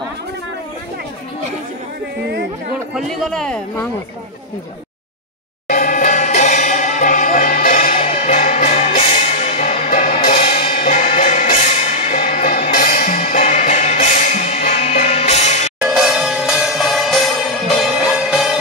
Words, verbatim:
गोल खोली गले महंगा